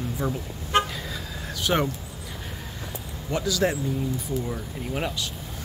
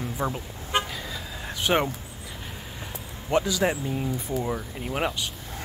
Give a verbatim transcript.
verbally. So, what does that mean for anyone else?